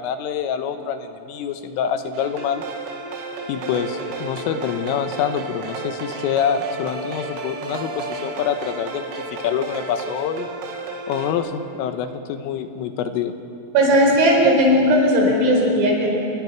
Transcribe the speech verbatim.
darle al otro, al enemigo, haciendo, haciendo algo malo, y pues no se termina avanzando, pero no sé si sea solamente una, supo- una suposición para tratar de justificar lo que me pasó hoy, o no lo sé, la verdad es que estoy muy, muy perdido. Pues sabes qué, yo tengo un profesor de filosofía que